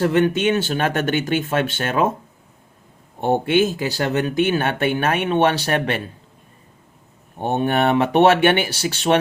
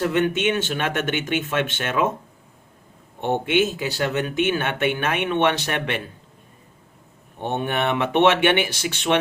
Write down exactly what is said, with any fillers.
seventeen, so nata three three five zero. Okay, kay seventeen natay nine one seven. O nga matuwad gani six one